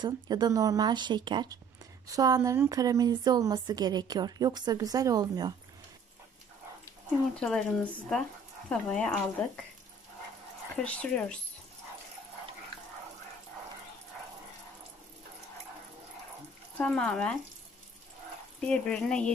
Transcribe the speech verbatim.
baktın ya da normal şeker. Soğanların karamelize olması gerekiyor. Yoksa güzel olmuyor. Yumurtalarımızı da tavaya aldık. Karıştırıyoruz. Tamamen birbirine